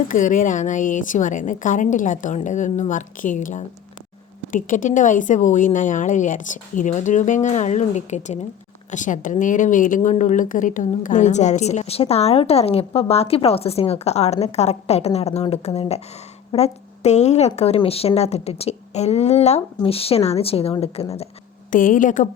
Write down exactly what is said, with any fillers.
കയറിയതാണ് ചേച്ചി പറയുന്നത്. കറണ്ട് ഇല്ലാത്തതുകൊണ്ട് ഇതൊന്നും വർക്ക് ചെയ്യില്ല. ടിക്കറ്റിൻ്റെ പൈസ പോയി എന്നാണ് ഞങ്ങൾ വിചാരിച്ചു. ഇരുപത് രൂപ എങ്ങനെയാണല്ലോ ടിക്കറ്റിന്. പക്ഷെ അത്ര നേരം വെയിലും കൊണ്ട് ഉള്ളിൽ കയറിയിട്ടൊന്നും കാണാൻ വിചാരിച്ചില്ല. പക്ഷെ താഴോട്ട് ഇറങ്ങിയപ്പോൾ ബാക്കി പ്രോസസ്സിംഗ് ഒക്കെ അവിടെ നിന്ന് കറക്റ്റായിട്ട് നടന്നുകൊണ്ടിരിക്കുന്നുണ്ട്. ഇവിടെ തേയിലൊക്കെ ഒരു മിഷൻ്റെ അകത്ത് ഇട്ടിട്ട് എല്ലാം മിഷനാണ് ചെയ്തുകൊണ്ടിരിക്കുന്നത്. തേയിലൊക്കെ